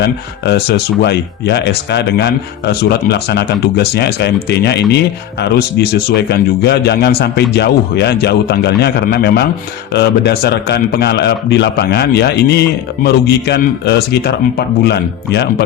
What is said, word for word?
dan uh, sesuai ya. S K dengan uh, surat melaksanakan tugasnya, S K M T-nya ini harus disesuaikan juga, jangan sampai jauh ya, jauh tanggalnya, karena memang uh, berdasarkan pengal uh, di lapangan ya, ini merugikan uh, sekitar empat bulan ya, empat